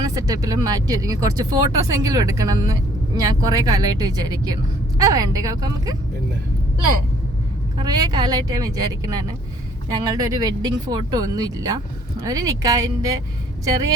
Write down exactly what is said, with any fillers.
സെറ്റപ്പിലും മാറ്റി ഒരുങ്ങി കുറച്ച് ഫോട്ടോസ് എങ്കിലും എടുക്കണം എന്ന് ഞാൻ കുറെ കാലമായിട്ട് വിചാരിക്കുന്നു. അത് വേണ്ടേ കാക്ക നമുക്ക് അല്ലേ? കുറേ കാലമായിട്ട് ഞാൻ വിചാരിക്കണാണ്. ഞങ്ങളുടെ ഒരു വെഡ്ഡിങ് ഫോട്ടോ ഒന്നും ഇല്ല. ഒരു നിക്കാഹിന്റെ ചെറിയ